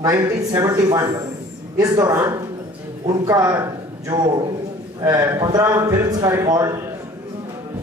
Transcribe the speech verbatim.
उन्नीस सौ इकहत्तर इस दौरान उनका जो पंद्रह फिल्म्स का रिकॉर्ड